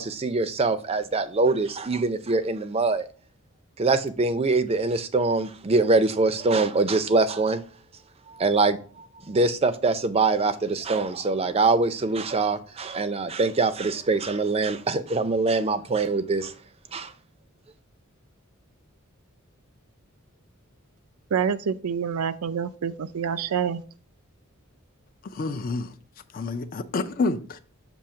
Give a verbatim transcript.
to see yourself as that lotus, even if you're in the mud. Because that's the thing, we either in a storm, getting ready for a storm, or just left one. And like, there's stuff that survive after the storm. So like, I always salute y'all and uh, thank y'all for this space. I'm gonna land, I'm gonna land my plane with this. Gratitude for you, Mac, and your frequency, Ashe. Mm-hmm. I'm gonna,